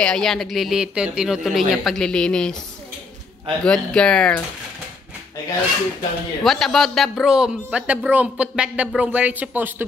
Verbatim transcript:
Ayan, naglilito. Tinutuloy niya paglilinis. Good girl. What about the broom? What the broom? Put back the broom where it's supposed to be.